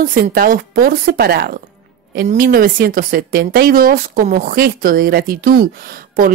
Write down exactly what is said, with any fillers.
sentados por separado. En mil novecientos setenta y dos, como gesto de gratitud por